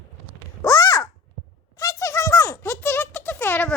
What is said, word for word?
오! 탈출 성공! 배지를 획득했어요, 여러분.